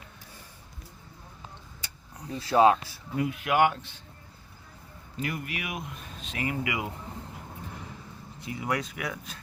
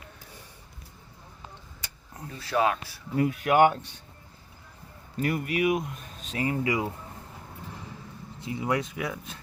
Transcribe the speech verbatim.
New shocks, new shocks, new view, same do. See the vice grips?